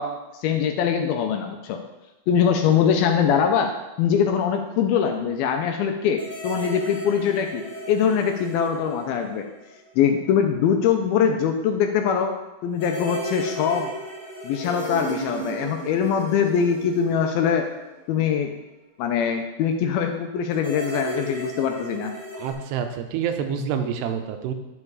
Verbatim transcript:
Same জিনিসটা তাহলে কিন্তু হবে না, বুঝছো? তুমি যখন সমুদ্রের সামনে দাঁড়াবা নিজেকে তখন অনেক ক্ষুদ্র লাগবে যে আমি আসলে কে, তোমার নিজেকে পরিচয়টা কি, এই ধরনের একটা চিন্তা ভাবনা তোমার মাথায় আসবে। যে তুমি দু চোখ ভরে যতটুক দেখতে পারো তুমি দেখো হচ্ছে সব বিশালতা আর বিশালতা। এখন এর মধ্যে দেখি কি তুমি আসলে তুমি মানে তুমি কিভাবে পুকুরের সাথে মিলাতে চাই আমি ঠিক বুঝতে পারতেছি না। আচ্ছা আচ্ছা ঠিক আছে, বুঝলাম বিশালতা। তুমি